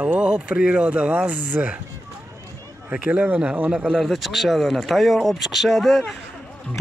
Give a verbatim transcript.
O priroda mazza. Akalar mana anaqalarda chiqishadi ana. Tayyor olib chiqishadi.